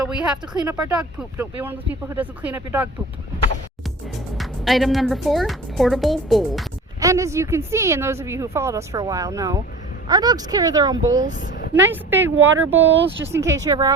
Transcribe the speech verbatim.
So we have to clean up our dog poop. Don't be one of those people who doesn't clean up your dog poop. Item number four, portable bowls. And as you can see, and those of you who followed us for a while know, our dogs carry their own bowls. Nice big water bowls, just in case you're ever out